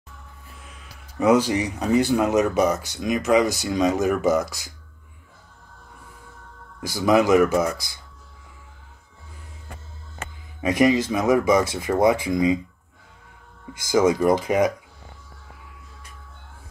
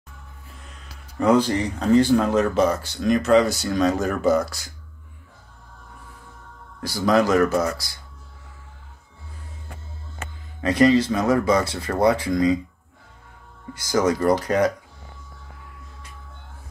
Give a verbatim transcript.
Rosie, I'm using my litter box. I need privacy in my litter box. This is my litter box. I can't use my litter box if you're watching me. You silly girl cat.